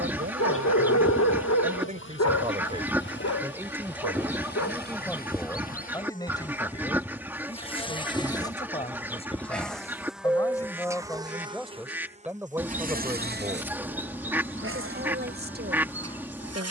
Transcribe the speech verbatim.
and with increasing quality. In eighteen twenty, nineteen twenty-four, and in eighteen twenty-eight, each state intensifying the discontent, arising more from the injustice than the weight of the burden borne. It is always still. In